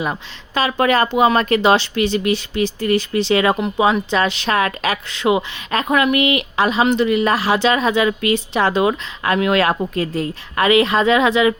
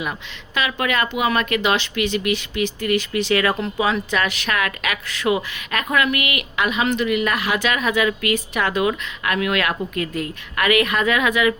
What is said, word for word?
তারপরে আপু আমাকে দশ পিস বিশ পিস তিরিশ পিস এরকম পঞ্চাশ ষাট একশো এখন আমি আলহামদুলিল্লাহ হাজার হাজার পিস চাদর আমি ওই আপুকে দেই। আর এই হাজার হাজার